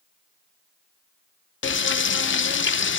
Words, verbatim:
(no speech)